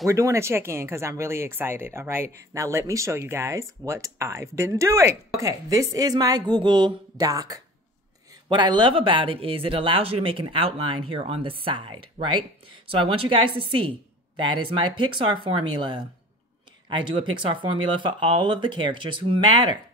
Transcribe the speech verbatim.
we're doing a check-in because I'm really excited. All right. Now let me show you guys what I've been doing. Okay. This is my Google Doc. What I love about it is it allows you to make an outline here on the side, right? So I want you guys to see that is my Pixar formula. I do a Pixar formula for all of the characters who matter.